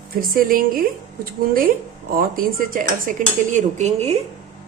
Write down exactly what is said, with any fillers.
फिर से लेंगे कुछ बूंदे और तीन से चार सेकंड के लिए रुकेंगे।